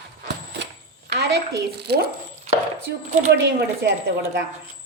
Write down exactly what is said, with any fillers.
അര ടീസ്പൂൺ ചുക്കുപൊടിയും കൂടെ ചേർത്ത് കൊടുക്കാം.